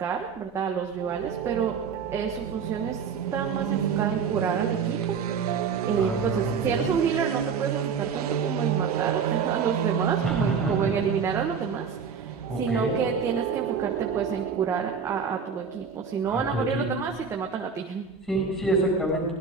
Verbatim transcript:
¿verdad? A los rivales, pero eh, su función está más enfocada en curar al equipo. Eh, entonces, si eres un healer, no te puedes enfocar tanto como en matar a los demás, como en, como en eliminar a los demás, okay. Sino que tienes que enfocarte pues en curar a, a tu equipo. Si no, van a morir los demás y te matan a ti. Sí, sí, exactamente.